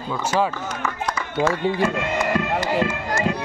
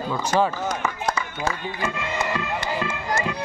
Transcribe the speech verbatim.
Good shot.